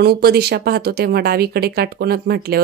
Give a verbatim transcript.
उपदिशा पाहतो तेव्हा डावीकडे काटकोनात म्हटल्यावर